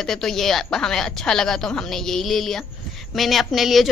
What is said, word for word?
थे, तो ये हमें अच्छा लगा तो हमने यही ले लिया। मैंने अपने लिए जो